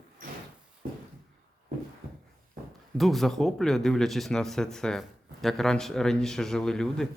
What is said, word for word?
Дух захоплює, дивлячись на все це, як раніше жили люди.